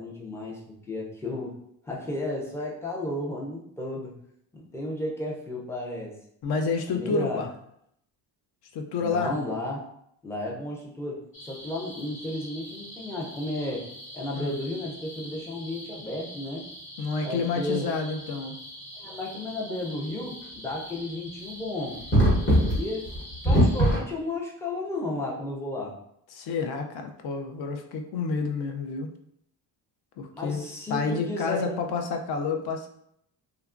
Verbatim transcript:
demais, porque aqui, eu, aqui é, só é calor o ano todo. Não tem um dia que é frio, parece. Mas é estrutura, Ligado? pá. Estrutura Não, lá. lá, lá é uma estrutura. Só que lá, infelizmente, não tem ar. Como é, é na beira do rio, né? Eles preferem deixar um ambiente aberto, né? Não é Aí porque climatizado, então. é, mas como é na beira do rio, dá aquele ventinho bom. E particularmente eu não acho calor não lá quando eu vou lá. Será, cara? Pô, agora eu fiquei com medo mesmo, viu? Porque Mas se sair tu de casa quiser, pra passar calor, eu passo